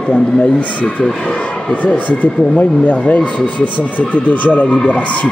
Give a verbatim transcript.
pain de maïs, c'était, c'était pour moi une merveille, c'était déjà la libération.